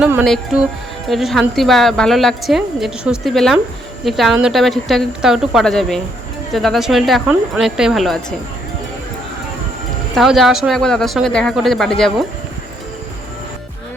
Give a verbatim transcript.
মানে একটু একটু শান্তি বা ভালো লাগছে, যে একটু স্বস্তি পেলাম, যে একটু আনন্দটা বা ঠিকঠাক তাও একটু করা যাবে। তো দাদার শরীরটা এখন অনেকটাই ভালো আছে। তাও যাওয়ার সময় একবার দাদার সঙ্গে দেখা করে বাড়ি যাব।